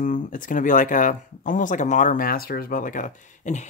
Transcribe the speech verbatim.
It's going to be like a, almost like a Modern Masters, but like a